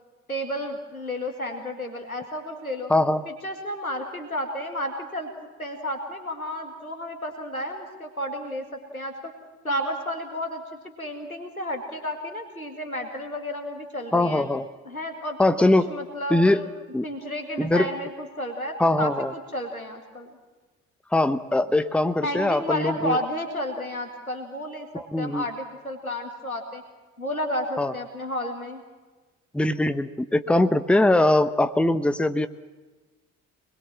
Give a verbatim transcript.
Table ले लो, centre table ऐसा कुछ ले लो। हाँ हाँ। पिक्चर्स में मार्केट जाते हैं, मार्केट चल सकते हैं साथ में, वहां जो हमें पसंद आए हम उसके अकॉर्डिंग ले सकते हैं। आजकल फ्लावर्स वाले बहुत अच्छे अच्छे पेंटिंग से हटके काफी ना चीजें मेटल वगैरह में भी चल हाँ रही हाँ हैं हाँ। हैं और हाँ चलो, कुछ ये मतलब पिंजरे के मेरे, डिजाइन में कुछ चल रहा है, तो हाँ हाँ काफी हाँ कुछ चल रहे हैं आजकल। हाँ। अ, एक काम करते हैं हैंगिंग अपन वाले लोग। पौधे चल रहे हैं आजकल, वो ले सकते हम्म, हैं हम, हम्म, आर्टिफिशियल प्लांट्स जो आते हैं वो लगा सकते हाँ हैं अपने हॉल में। बिल्कुल बिल्कुल, एक काम करते हैं, अ, अपन लोग जैसे अभी